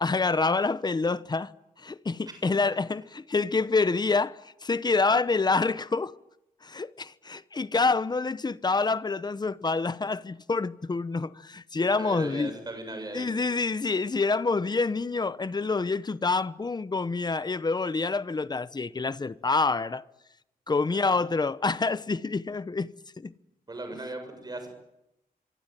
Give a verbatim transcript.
agarraba la pelota y el, ar- el que perdía se quedaba en el arco y cada uno le chutaba la pelota en su espalda, así por turno. Si éramos, Eh, di- Eso también había sí, ahí. sí, sí, sí, si éramos diez niños, entre los diez chutaban, pum, comía y después volvía la pelota, así es que le acertaba, ¿verdad? Comía otro, así diez veces. Por lo menos había oportunidad.